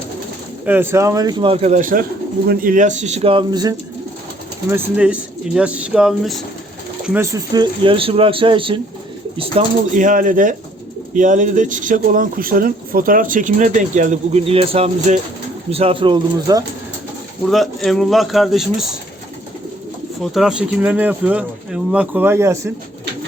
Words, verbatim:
Evet, selamünaleyküm arkadaşlar. Bugün İlyas Şişik abimizin kümesindeyiz. İlyas Şişik abimiz kümes üstü yarışı bırakacağı için İstanbul ihalede ihalede de çıkacak olan kuşların fotoğraf çekimine denk geldik. Bugün İlyas abimize misafir olduğumuzda. Burada Emrullah kardeşimiz fotoğraf çekimlerini yapıyor. Emrullah, kolay gelsin.